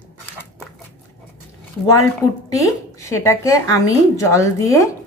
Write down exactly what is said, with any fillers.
ওয়াল putty, সেটাকে আমি জল দিয়ে